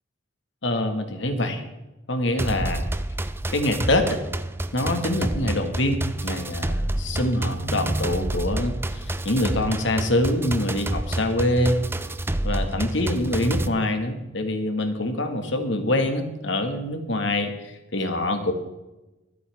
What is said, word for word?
Ờ, mình thì thấy vậy, có nghĩa là cái ngày Tết á, nó chính là cái ngày đoàn viên, ngày, à, sum họp đoàn tụ của những người con xa xứ, những người đi học xa quê và thậm chí là những người đi nước ngoài nữa. Tại vì mình cũng có một số người quen á, ở nước ngoài thì họ cũng